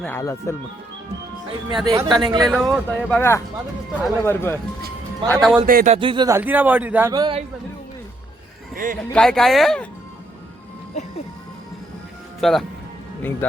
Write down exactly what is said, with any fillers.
आला चल मग मी आता एकटा निघलेलो तर हे बघा आलं बरोबर आता बोलते येतात तुझी झालती ना बॉडी काय काय चला निघता